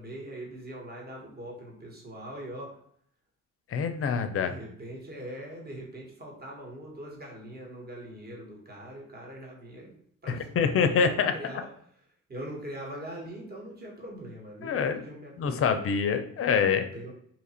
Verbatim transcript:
Aí eles iam lá e davam um golpe no pessoal e ó, É de nada. repente, é, de repente faltava uma ou duas galinhas no galinheiro do cara e o cara já vinha pra cima de mim. Eu não criava, eu não criava galinha, então não tinha problema, né? Não É, podiam me não acusar. sabia. Não É. tenho